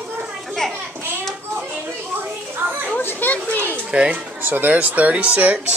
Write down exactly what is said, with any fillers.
Okay, so there's thirty-six.